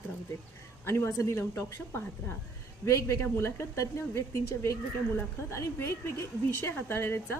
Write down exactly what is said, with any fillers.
राहू दे आणि माझं नीलम टॉक शो पाहत राहा. वेगवेगळ्या मुलाखत, तज्ज्ञ व्यक्तींच्या वेगवेगळ्या मुलाखत आणि वेगवेगळे विषय हाताळण्याचा